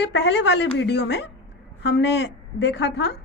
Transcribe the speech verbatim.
पहले वाले वीडियो में हमने देखा था